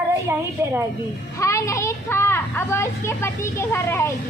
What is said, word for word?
यहीं पे रहेगी? है नहीं था, अब इसके पति के घर रहेगी।